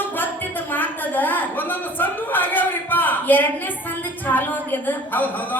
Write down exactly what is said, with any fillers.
ಗೊತ್ತಿದ್ದ ಮಾತದ ಒಂದೊಂದು ಸಂದು ಆಗ್ಯಾವ್ರಿಪ್ಪ ಎರಡನೇ ಸಂದು ಚಾಲು ಆಗ್ಯದ.